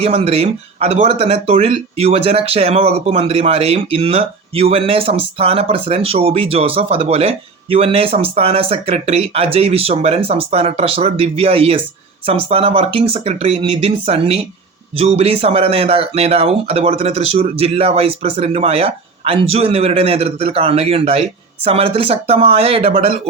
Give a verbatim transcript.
മന്ത്രിയും അതുപോലെ തന്നെ തൊഴിൽ യുവജന ക്ഷേമ വകുപ്പ് മന്ത്രിമാരെയും ഇന്ന് യു എൻ എ സംസ്ഥാന പ്രസിഡന്റ് ഷോബി ജോസഫ്, അതുപോലെ യു എൻ എ സംസ്ഥാന സെക്രട്ടറി അജയ് വിശ്വംഭരൻ, സംസ്ഥാന ട്രഷറർ ദിവ്യ ഇ എസ്, സംസ്ഥാന working secretary Nitin Sunny, jubilee സമര നേതാ നേതാവും അതുപോലെ തന്നെ തൃശൂർ ജില്ലാ വൈസ് പ്രസിഡന്റുമായ അഞ്ജു എന്നിവരുടെ നേതൃത്വത്തിൽ കാണുകയുണ്ടായി. സമരത്തിൽ ശക്തമായ ഇടപെടൽ